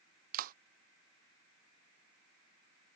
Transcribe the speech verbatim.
(no speech)